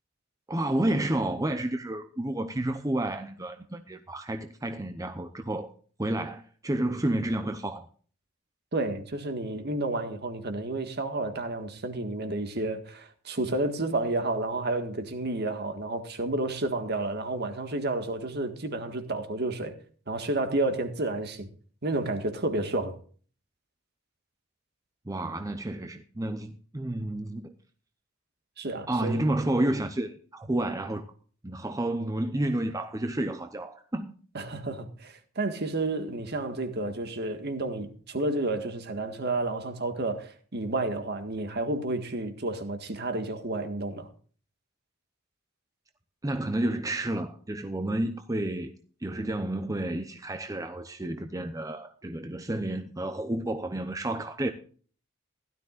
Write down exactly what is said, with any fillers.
哇，我也是哦，我也是，就是如果平时户外那个那个那什么 hiking hiking，然后之后回来，确实睡眠质量会好很多。对，就是你运动完以后，你可能因为消耗了大量身体里面的一些储存的脂肪也好，然后还有你的精力也好，然后全部都释放掉了，然后晚上睡觉的时候，就是基本上就是倒头就睡，然后睡到第二天自然醒，那种感觉特别爽。哇，那确实是，那嗯是啊，啊，所以你这么说，我又想去户外，然后嗯好好努力运动一把，回去睡个好觉。但其实你像这个就是运动以，除了这个就是踩单车啊，然后上操课以外的话，你还会不会去做什么其他的一些户外运动呢？那可能就是吃了，就是我们会有时间我们会一起开车，然后去这边的这个这个森林和湖泊旁边，我们烧烤这个。